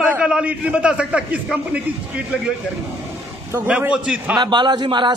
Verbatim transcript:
का लाल ईट नहीं बता सकता किस कंपनी की ईट लगी हुई घर में। तो मैं वो चीज था मैं बालाजी महाराज